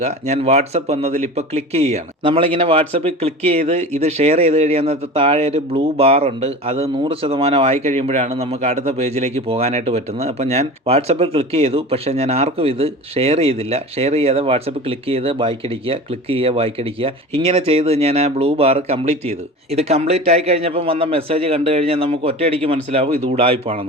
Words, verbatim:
ഞാൻ വാട്സപ്പ് എന്നതിൽ ഇപ്പോൾ ക്ലിക്ക് ചെയ്യുകയാണ്. നമ്മളിങ്ങനെ വാട്സപ്പിൽ ക്ലിക്ക് ചെയ്ത് ഇത് ഷെയർ ചെയ്ത് കഴിയുന്നത് താഴെ ഒരു ബ്ലൂ ബാർ ഉണ്ട്. അത് നൂറ് ശതമാനം ആയി കഴിയുമ്പോഴാണ് നമുക്ക് അടുത്ത പേജിലേക്ക് പോകാനായിട്ട് പറ്റുന്നത്. അപ്പം ഞാൻ വാട്സപ്പിൽ ക്ലിക്ക് ചെയ്തു, പക്ഷേ ഞാൻ ആർക്കും ഇത് ഷെയർ ചെയ്തില്ല. ഷെയർ ചെയ്യാതെ വാട്സപ്പിൽ ക്ലിക്ക് ചെയ്ത് ബായ്ക്കടിക്കുക, ക്ലിക്ക് ചെയ്യുക, ബായ്ക്കടിക്കുക. ഇങ്ങനെ ചെയ്ത് ഞാൻ ആ ബ്ലൂ ബാർ കംപ്ലീറ്റ് ചെയ്തു. ഇത് കംപ്ലീറ്റ് ആയി കഴിഞ്ഞപ്പോൾ വന്ന മെസ്സേജ് കണ്ടു കഴിഞ്ഞാൽ നമുക്ക് ഒറ്റയടിക്ക് മനസ്സിലാവും ഇത് ഉടായിപ്പാണെന്ന്.